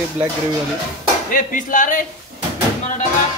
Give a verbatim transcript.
Black gravy वाली। ये piece ला रहे मारा डब्बा।